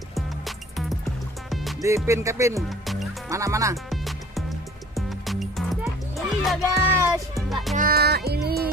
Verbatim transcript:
Di pin ke pin. Mana mana? Ini ya guys, mbaknya ini.